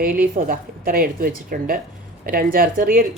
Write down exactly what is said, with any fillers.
Bay leaf ഇതാ ഇത്ര എടുത്ത് വെച്ചിട്ടുണ്ട്. ഒരു അഞ്ചാറ് ചെറിയ